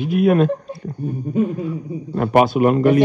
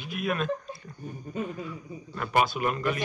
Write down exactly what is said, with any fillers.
Ji ne. Na paso lang gali.